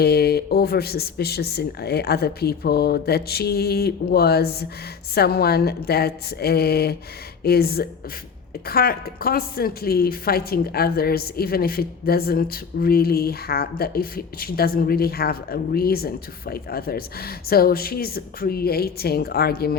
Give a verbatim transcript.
over suspicious in uh, other people, that she was someone that uh, is constantly fighting others, even if it doesn't really have that, if she doesn't really have a reason to fight others. So she's creating arguments